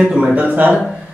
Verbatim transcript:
तो metals are